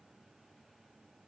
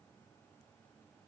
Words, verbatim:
(no speech)